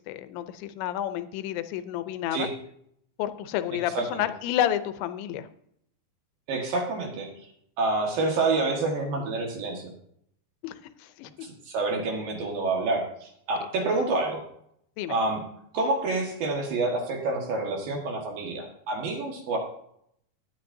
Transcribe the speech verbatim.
este, no decir nada o mentir y decir no vi nada Sí, por tu seguridad personal exacto. y la de tu familia. Exactamente. Ah, ser sabio a veces es mantener el silencio. S Sí, saber en qué momento uno va a hablar. Ah, sí. te pregunto algo, Dime. am, ¿cómo crees que la honestidad afecta nuestra relación con la familia? ¿Amigos o a